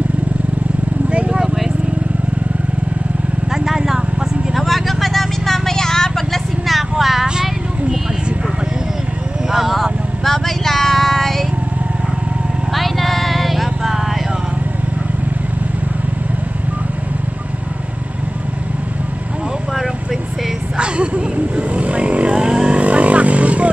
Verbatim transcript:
Tandaan lang, kasi hindi nawagan ka namin mamaya ah, paglasing na ako ah. Hi, Luki. Oo. Bye-bye, Lai. Bye, Lai. Bye-bye. Oh. Oh, parang prinsesa. Oh my God.